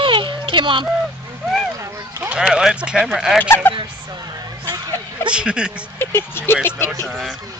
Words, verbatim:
Okay, Mom. Alright, lights, camera, action. They're so nice. Jeez. She wastes no time.